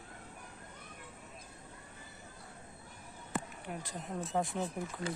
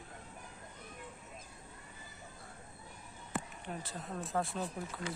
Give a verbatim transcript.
আচ্ছা, আমি পাঁচ নম্বর পরীক্ষা